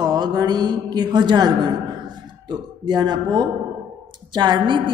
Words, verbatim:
સો ગણી કે હજાર ગણી? તો ધ્યાન આપો, ચારની